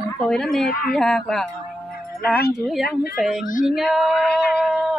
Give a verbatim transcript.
tôi đã nét hạt là lang chuối ăn phèn nhớ